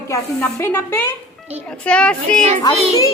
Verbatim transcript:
क्या नब्बे नब्बे अस्सी अस्सी